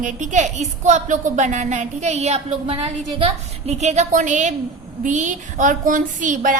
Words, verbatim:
ठीक है, इसको आप लोग को बनाना है। ठीक है, ये आप लोग बना लीजिएगा। लिखिएगा कौन ए बी और कौन सी बराबर